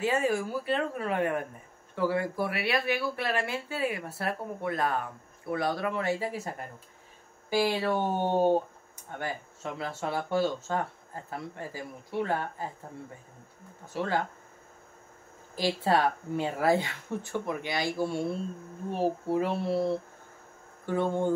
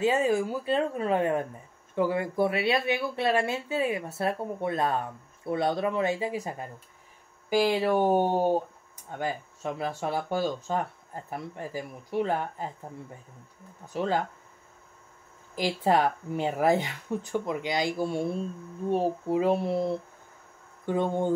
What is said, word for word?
A día de hoy muy claro que no la voy a vender. Porque correría el riesgo claramente de que pasara como con la, con la otra moradita que sacaron. Pero, a ver, sombras solas puedo usar. Esta me parece muy chula, esta me parece muy chula. Esta me raya mucho porque hay como un dúo cromo, cromo